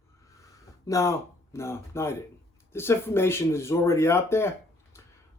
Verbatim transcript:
No, no, no, I didn't. This information is already out there.